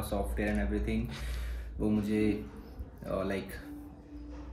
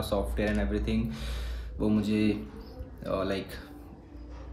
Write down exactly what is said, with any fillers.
software and everything, वो मुझे like